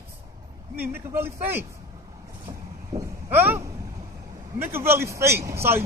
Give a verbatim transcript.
You need Nicorelli Faith. Huh? Nicorelli Faith. Sorry.